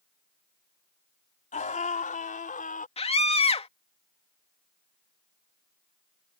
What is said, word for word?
(no speech)